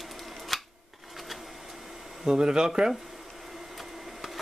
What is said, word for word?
A little bit of Velcro.